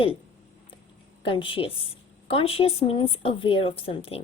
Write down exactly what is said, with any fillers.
Conscious. Conscious means aware of something.